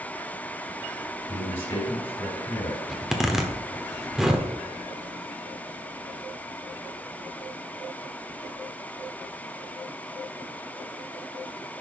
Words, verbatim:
Any statements that, yeah.